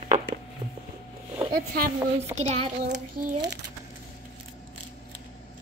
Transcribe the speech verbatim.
Let's have a little skedaddle over here.